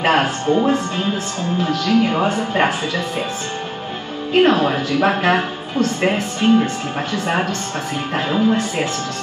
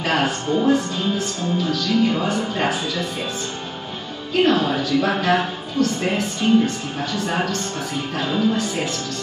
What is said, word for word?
dá as boas-vindas com uma generosa praça de acesso. E na hora de embarcar, os dez finger simpatizados facilitarão o acesso dos